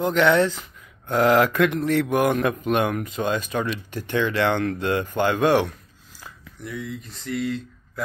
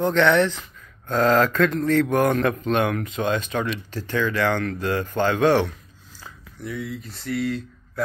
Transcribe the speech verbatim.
Well guys, uh, I couldn't leave well enough alone, so I started to tear down the five oh. There you can see